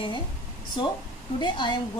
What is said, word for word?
So today I am going